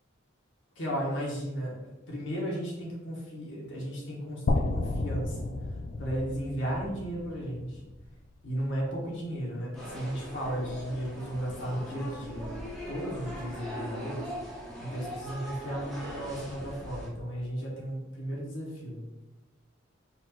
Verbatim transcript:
Que, ó, imagina, primeiro a gente tem que confiar, a gente tem que construir confiança para eles enviarem dinheiro pra gente. E não é pouco dinheiro, né? Porque se a gente fala de dinheiro que eles vão gastar no dia a dia, todos os dias, então eles precisam confiar muito na nossa plataforma. Então aí a gente já tem um primeiro desafio.